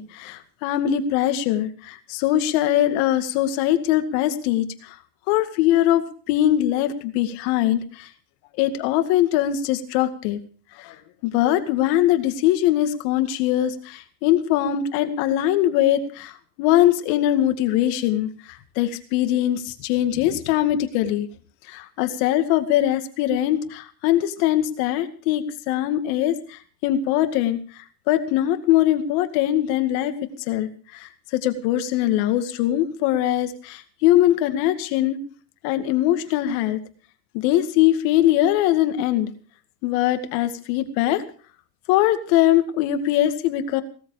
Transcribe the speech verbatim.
family pressure, social, uh, societal prestige, or fear of being left behind, it often turns destructive. But when the decision is conscious, informed, and aligned with one's inner motivation, the experience changes dramatically. A self aware aspirant understands that the exam is important but not more important than life itself. Such a person allows room for rest, human connection, and emotional health. They see failure as an end, but as feedback. For them, U P S C becomes